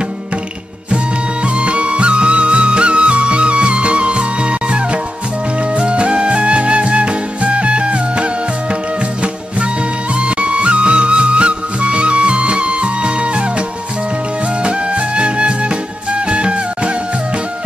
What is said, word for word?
(no speech)